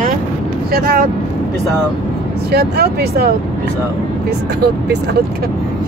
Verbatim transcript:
Shout out. Peace out. Shout out, peace out. Peace out. Peace out, peace out ka.